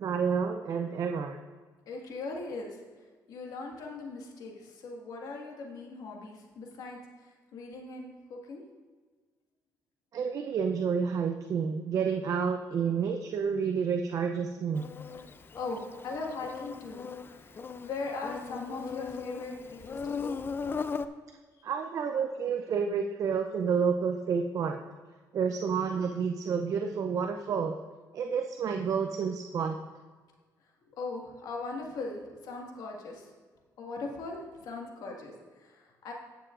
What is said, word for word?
trial and error. It really is. You learn from the mistakes. So, what are your the main hobbies besides reading and cooking? I really enjoy hiking. Getting out in nature really recharges me. Oh, I love hiking too. Where are some of your favorite places to go? I have a few favorite trails in the local state park. There's one that leads to a beautiful waterfall. It is my go-to spot. Oh, how wonderful! Sounds gorgeous. A waterfall sounds gorgeous. I